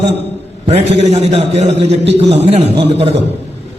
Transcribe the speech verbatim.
പ്രേക്ഷകരെ ഞാനിതാ കേരളത്തിലെ ഞെട്ടിക്കുന്ന അങ്ങനെയാണ് അവന്റെ തുടക്കം.